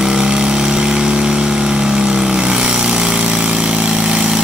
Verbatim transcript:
(no speech)